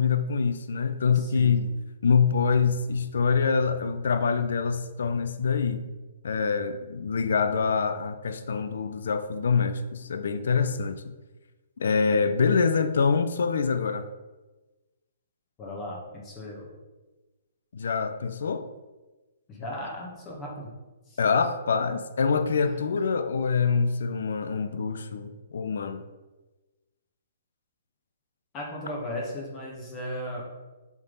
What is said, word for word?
vida com isso, né? Tanto que no pós-história, ela- o trabalho dela se torna esse daí, é, ligado à à questão do- dos elfos domésticos. É bem interessante. É, beleza, então, sua vez agora. Bora lá, quem sou eu? Já pensou? Já sou rápido. É, rapaz, é uma criatura ou é um ser humano, um bruxo ou humano? Há controvérsias, mas é.